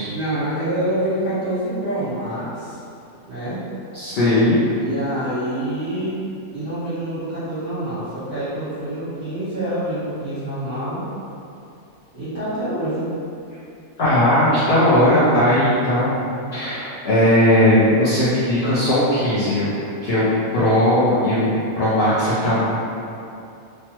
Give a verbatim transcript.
Na verdade era o dia quatorze Pro Max, né? Sim. E aí, e não veio no quatorze normal. Só que aí quando foi no quinze, ela veio pro quinze normal. E tá até hoje. Ah, que da hora, tá aí então. É, você me indica só o quinze, viu? Porque o Pro e o Pro Max você tá.